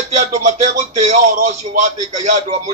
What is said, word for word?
Tia do matego te oro si wate kaya do